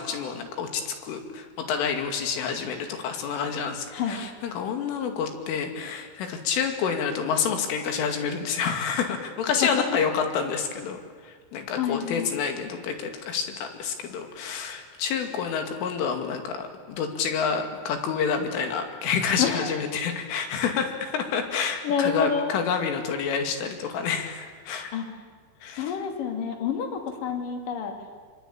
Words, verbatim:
ちもなんか落ち着く、お互いに無視し始めるとかそんな感じなんですけど、はい、なんか女の子ってなんか中高になるとますます喧嘩し始めるんですよ昔は仲良かったんですけどなんかこう手つないでどっか行ったりとかしてたんですけど、中高になると今度はもうなんかどっちが格上だみたいな喧嘩し始めて鏡, 鏡の取り合いしたりとかね。あ、そうですよね。女の子さんにんいたら